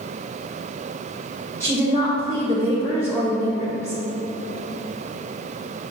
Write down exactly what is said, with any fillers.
She did not plead the vapors or the vapors.